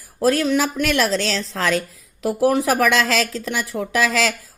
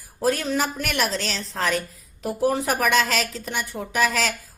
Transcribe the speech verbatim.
और ये नपने लग रहे हैं सारे, तो कौन सा बड़ा है कितना छोटा है